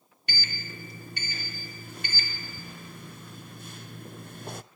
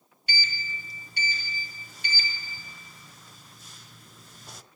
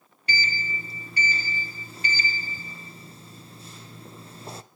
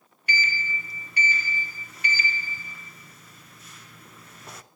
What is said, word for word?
(no speech)